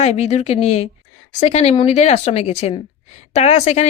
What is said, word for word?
বিদুরকে নিয়ে সেখানে মুনিদের আশ্রমে গেছেন। তারা সেখানে